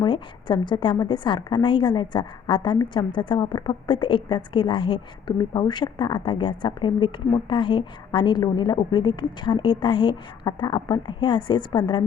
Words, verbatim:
मुळे चमचा त्यामध्ये सारखा नाही घालायचा। आता मी चमचाचा वापर फक्त एकदाच केला आहे। तुम्ही पाहू शकता आता गॅसचा फ्लेम देखील मोठा आहे आणि लोणीला उकळी देखील छान येत आहे। आता आपण हे असेच पंधरा